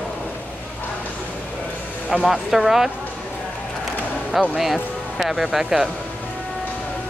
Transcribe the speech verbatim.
A monster rod? Oh man, can I bear back up?